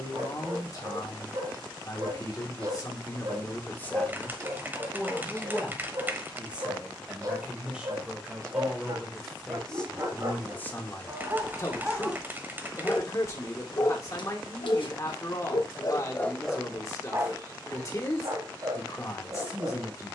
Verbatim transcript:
long time, I repeated with something of a note of sadness. Well, well, he said, and recognition broke out all over his face in the morning sunlight. Tell the truth, it had occurred to me that perhaps I might need, after all, to buy the miserable stuff. It is, he cried, seizing a few